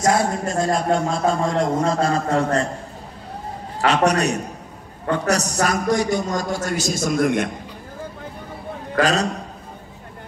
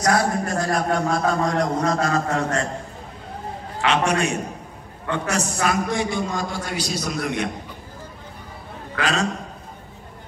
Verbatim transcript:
चार मिनिटं झाले आपल्या माता मावल्या उन्हातानात कळतायत. आपणही फक्त सांगतोय तो महत्वाचा विषय समजून घ्या. कारण